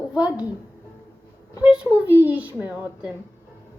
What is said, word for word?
uwagi. Już mówiliśmy o tym.